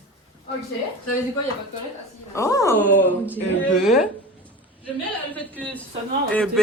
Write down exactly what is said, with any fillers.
Ok. Ça veut dire quoi? Il n'y a pas de toilette? Ah, si. Oh, okay. Et ben. J'aime bien le fait que ce soit noir.